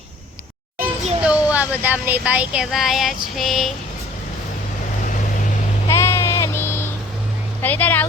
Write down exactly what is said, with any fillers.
તો આ બધા અમને બાય કહેવા આવ્યા છે. હે ની ખરીદાર